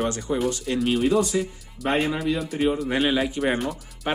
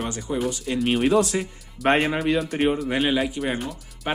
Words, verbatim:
de juegos en M I U I doce. Vayan al video anterior, denle like y véanlo. Para